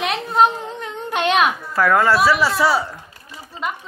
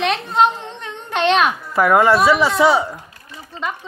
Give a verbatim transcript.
Lên không thấy à? Phải nói là rất là sợ.